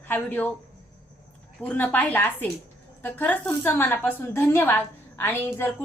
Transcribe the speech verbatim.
हा व्हिडिओ पूर्ण पाहिला असेल तर खरंच तुमचं मनापासून धन्यवाद. आणि जर